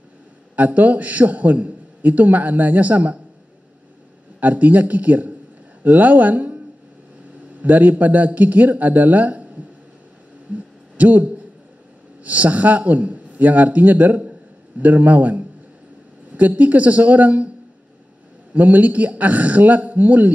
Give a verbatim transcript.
atau syuhun, itu maknanya sama, artinya kikir. Lawan daripada kikir adalah jud, sakhaun, yang artinya der, dermawan. Ketika seseorang memiliki akhlak mulia,